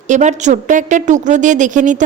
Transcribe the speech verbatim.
এবার ছোট্ট একটা টুকরো দিয়ে দেখে নিতে